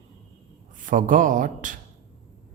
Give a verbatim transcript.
forgot